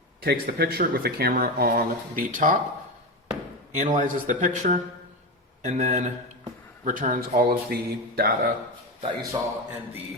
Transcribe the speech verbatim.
takes the picture with the camera on the top, analyzes the picture, and then returns all of the data that you saw in the